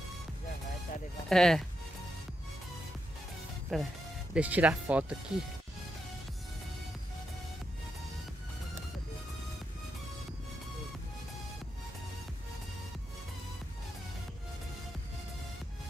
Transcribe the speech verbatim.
É. Pera, deixa eu tirar foto aqui.